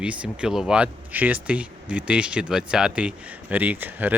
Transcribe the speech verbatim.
вісім кіловат, чистий дві тисячі двадцятий рік.